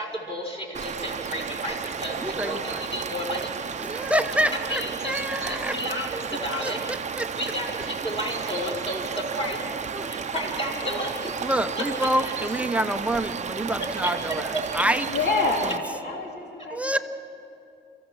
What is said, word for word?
the bullshit and they said crazy prices. Okay. More like, let's be honest about it. We gotta keep the lights on, so the price, price got to go up. Look, we broke and we ain't got no money, so we about to charge your ass. Aight? Yeah.